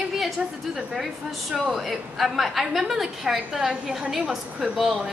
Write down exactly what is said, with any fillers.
V H S to do the very first show. It, I, my, I remember the character. He, her name was Quibble.